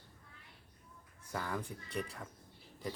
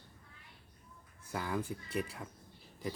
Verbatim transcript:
สามสิบเจ็ดครับ